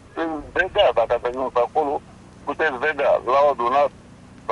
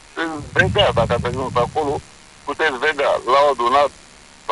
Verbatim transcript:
Să vegea, dacă ați ajuns acolo, puteți vegea la o adunat